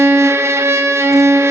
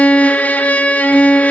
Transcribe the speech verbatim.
(no speech)